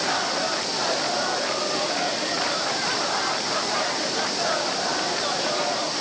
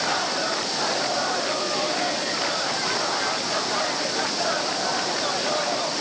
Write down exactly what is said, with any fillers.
(no speech)